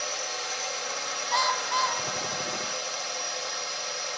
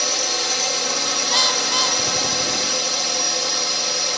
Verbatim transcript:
(no speech)